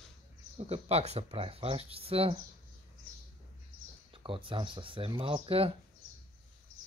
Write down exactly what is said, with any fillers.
Тук пак се прави фащица. Тук отсам съвсем малка.